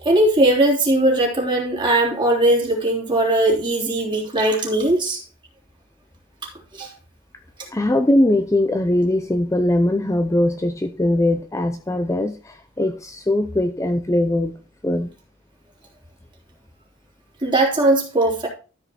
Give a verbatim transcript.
Any favorites you would recommend? I'm always looking for a easy weeknight meals. I have been making a really simple lemon herb roasted chicken with asparagus. It's so quick and flavorful. That sounds perfect.